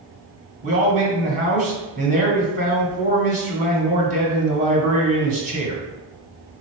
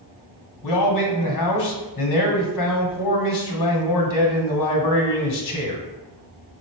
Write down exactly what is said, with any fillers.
We all went in the house, and there we found poor Mister Langmore dead in the library in his chair.